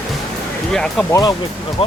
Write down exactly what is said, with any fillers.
이게 아까 뭐라고 했지 저거?